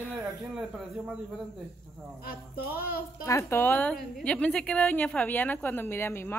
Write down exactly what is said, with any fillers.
¿A quién le pareció más diferente? A todos, todos. A todos. Yo pensé que era doña Fabiana cuando miré a mi mamá.